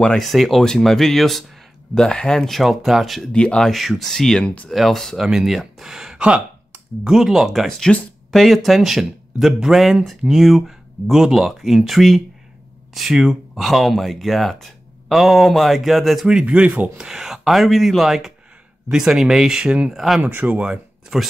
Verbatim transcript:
what I say always in my videos, the hand shall touch, the eye should see, and else, I mean, yeah. Huh, Good Lock, guys, just pay attention. The brand new Good Lock in three, two, oh my God. Oh my God, that's really beautiful. I really like this animation. I'm not sure why. For